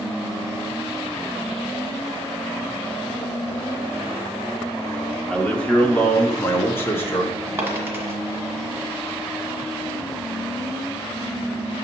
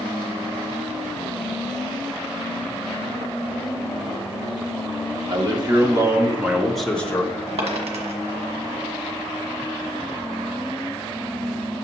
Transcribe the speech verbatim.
I live here alone with my old sister.